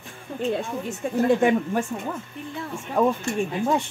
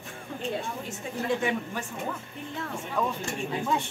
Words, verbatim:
اللي كان مسموع. أو في قماش.